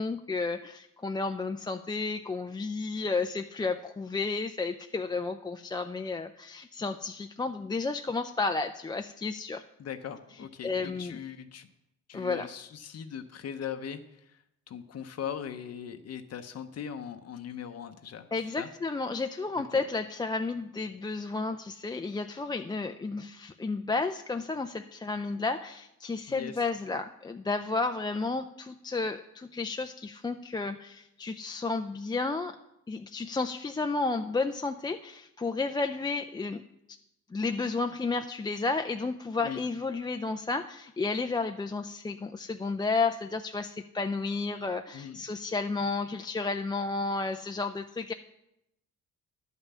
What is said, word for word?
que qu'on est en bonne santé, qu'on vit, heu, c'est plus à prouver. Ça a été vraiment confirmé, heu, scientifiquement. Donc déjà, je commence par là, tu vois? Ce qui est sûr. D'accord, OK. Donc Hem, tu tu tu as le voilà. souci de préserver ton confort et et ta santé en en numéro un déjà, c'est ça? Exactement. J'ai toujours en OK. tête la pyramide des besoins, tu sais? Et il y a toujours une, une f une base comme ça dans cette pyramide-là, qui est cette Yes. base-là, heu, d'avoir vraiment toutes, heu, toutes les choses qui font que tu te sens bien et que tu te sens suffisamment en bonne santé pour évaluer, hem, les besoins primaires, tu les as et donc pouvoir Oui. évoluer dans ça et aller vers les besoins sécon secondaires, c'est-à-dire, tu vois, s'épanouir, heu, Mmh. socialement, culturellement, heu, ce genre de trucs.